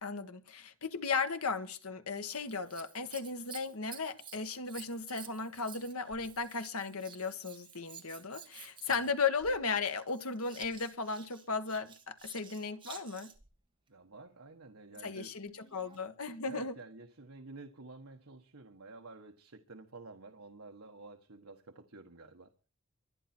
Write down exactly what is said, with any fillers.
Anladım. Peki bir yerde görmüştüm, eee, şey diyordu, "En sevdiğiniz renk ne ve, eee, şimdi başınızı telefondan kaldırın ve o renkten kaç tane görebiliyorsunuz deyin." diyordu. Sende böyle oluyor mu yani, eee, oturduğun evde falan çok fazla a sevdiğin renk var mı? Ya, var, aynen. Eee, Mesela yani, benim yeşilin çok oldu. evet, yani, yeşil rengini kullanmaya çalışıyorum. Bayağı var, böyle çiçeklerim falan var. Onlarla o açığı biraz kapatıyorum galiba.